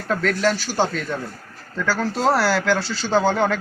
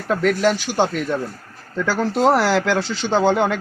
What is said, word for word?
একটা বেডল্যান্ড সুতা পেয়ে যাবেন। তো এটা কিন্তু প্যারাশুট সুতা বলে, অনেক